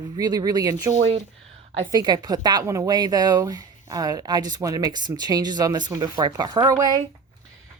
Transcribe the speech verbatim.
really, really enjoyed. I think I put that one away though. Uh, I just wanted to make some changes on this one before I put her away.